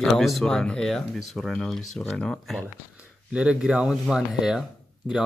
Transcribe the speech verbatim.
ground मान है या विसुरनो विसुरनो बोले लेरे ग्राउंड मान है या